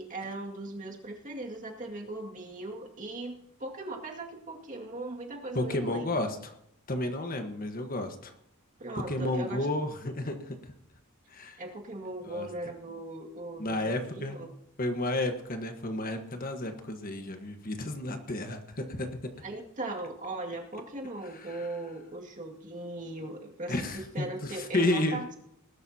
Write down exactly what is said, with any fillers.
Era um dos meus preferidos da T V Globinho. E Pokémon, apesar que Pokémon, muita coisa eu não Pokémon eu lembro. gosto. Também não lembro, mas eu gosto. Pronto, Pokémon eu gosto. Go, É Pokémon Go, não gosto. era do, o Na do época, Piccolo. foi uma época, né? Foi uma época das épocas aí, já vividas na Terra. Então, olha, Pokémon Go, o joguinho, pra ser sincero, assim, eu não Feio.